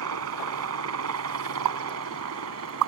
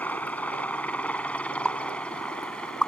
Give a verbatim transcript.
(no speech)